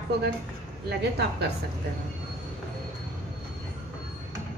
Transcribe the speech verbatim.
आपको अगर लगे तो आप कर सकते हैं।